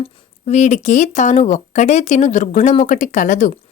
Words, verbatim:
వీడికి తాను ఒక్కడే తిను దుర్గుణమొకటి కలదు.